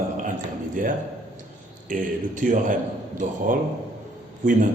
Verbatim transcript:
intermédiaire et le théorème de Rolle, oui,